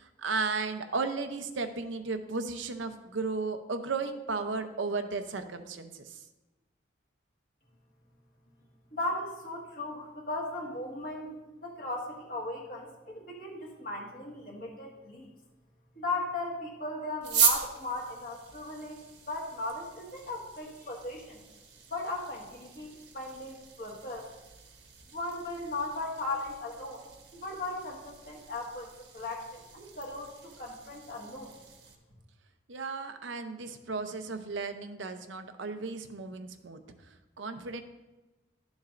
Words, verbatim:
and already stepping into a position of grow, a growing power over their circumstances. That is so true because the moment the curiosity awakens, it begins dismantling limited beliefs that tell people they are not smart enough to realize that knowledge isn't a fixed possession but a continually expanding process, one built not by talent alone but by consistent efforts, reflection, and courage to confront unknown. Yeah, and this process of learning does not always move in smooth, confident